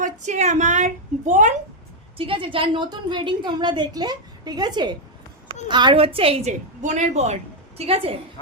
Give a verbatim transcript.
হচ্ছে আমার বোন, ঠিক আছে, যার নতুন ওয়েডিং তোমরা দেখলে, ঠিক আছে। আর হচ্ছে এই যে বোনের বর, ঠিক আছে।